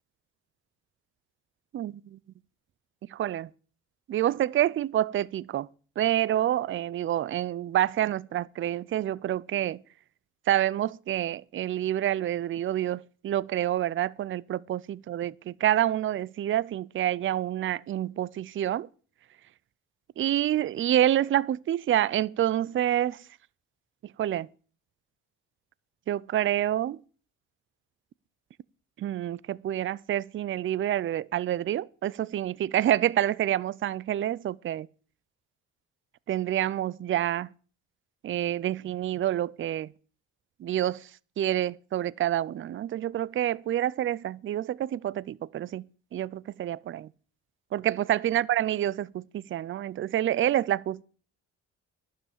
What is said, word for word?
Mm, Híjole, digo, sé que es hipotético, pero eh, digo, en base a nuestras creencias, yo creo que sabemos que el libre albedrío Dios lo creó, ¿verdad? Con el propósito de que cada uno decida sin que haya una imposición y, y Él es la justicia. Entonces, híjole, yo creo mm, que pudiera ser sin el libre albe- albedrío. Eso significaría que tal vez seríamos ángeles o que tendríamos ya eh, definido lo que Dios quiere sobre cada uno, ¿no? Entonces yo creo que pudiera ser esa. Digo, sé que es hipotético, pero sí, y yo creo que sería por ahí. Porque pues al final para mí Dios es justicia, ¿no? Entonces Él, él es la justicia.